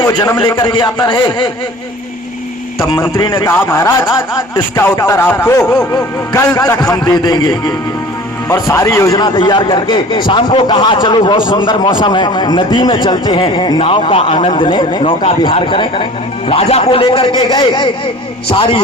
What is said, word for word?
वो जन्म लेकर के आता रहे। तब मंत्री ने कहा महाराज इसका उत्तर आपको कल तक हम दे देंगे। और सारी योजना तैयार करके शाम को कहा चलो बहुत सुंदर मौसम है, नदी में चलते हैं, नाव का आनंद लें, नौका विहार करें। राजा को लेकर के गए, सारी